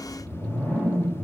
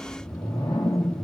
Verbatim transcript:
(no speech)